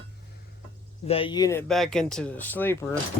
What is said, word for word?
that unit back into the sleeper.